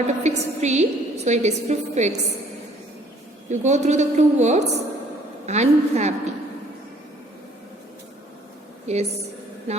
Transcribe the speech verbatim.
to fix free, so it is prefix. You go through the clue words. Unhappy. Yes. Now